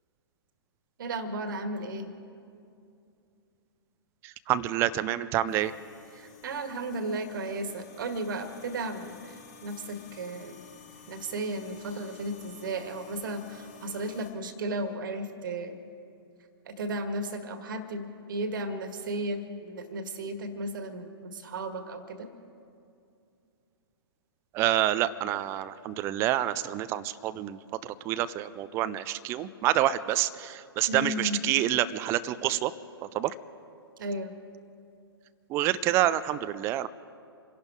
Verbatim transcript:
ايه الاخبار؟ عامل ايه؟ الحمد لله تمام، انت عامله ايه؟ انا الحمد لله كويسه. قولي بقى، بتدعم نفسك آه، نفسيا الفتره اللي فاتت ازاي؟ او مثلا حصلت لك مشكله وعرفت تدعم نفسك، او حد بيدعم نفسيا ن- نفسيتك مثلا من صحابك او كده؟ آه لا، انا الحمد لله انا استغنيت عن صحابي من فتره طويله في موضوع ان اشتكيهم، ما عدا واحد بس. بس ده مش بشتكيه الا في الحالات القصوى تعتبر. ايوه. وغير كده انا الحمد لله